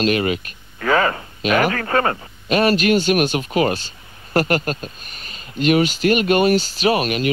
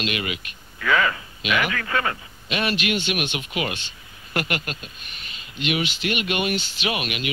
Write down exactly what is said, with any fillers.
And Eric. Yes. Yeah? And Gene Simmons. And Gene Simmons, of course. You're still going strong, and you're